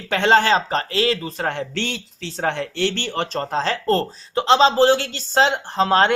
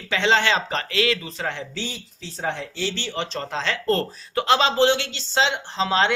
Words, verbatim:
पहला है आपका ए, दूसरा है बी, तीसरा है ए बी और चौथा है ओ। तो अब आप बोलोगे कि सर हमारे